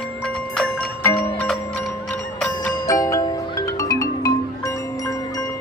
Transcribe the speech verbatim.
(no speech)